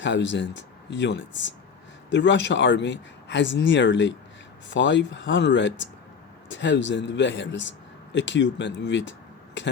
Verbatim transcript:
thousand units. The Russian army has nearly five hundred thousand vehicles equipped with